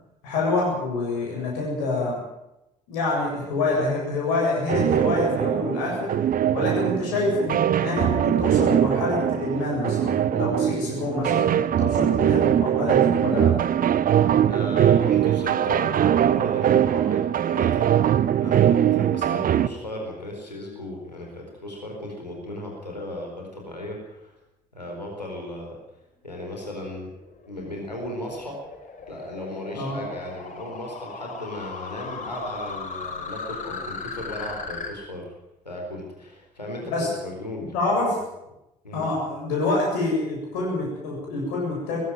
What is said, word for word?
حلوة، وإنك أنت يعني هواية ه هواية هي هواية في الأول والآخر، ولكن أنت شايف إن إنها ممكن توصل لمرحلة الإدمان مثلًا، لو سي إس جو مثلًا توصل للمرحلة دي والّا لأ؟ آآ ممكن ساعات كمان تبقى مرحلة الإدمان من الحاجات اللي أنا كنت باستخدم Crossfire ما كانتش سي إس جو، يعني كانت Crossfire كنت مدمنها بطريقة غير طبيعية. آآ بافضل يعني مثلًا م من أول ما أصحى، لأ لو ما وراييش آه. حاجة يعني من أول ما أصحى لحد ما أنام قاعد على ال اللابتوب أو الكمبيوتر بالعب Crossfire. فكنت فاهم أنت كنت بس مجنون. تعرف إمم. آه، دلوقتي الكل مت الكل متجه